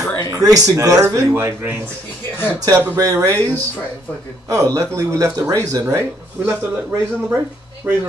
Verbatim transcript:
grain. Grayson Garvin. White grains. Yeah. Tampa Bay Rays. Oh, luckily we left a raisin, right? We left a raisin in the break? Raisin.